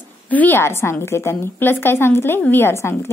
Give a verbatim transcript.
V R सांगितले त्यांनी, plus काय सांगितले, व्ही आर सांगितले.